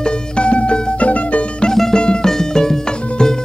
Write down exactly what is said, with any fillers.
(no speech)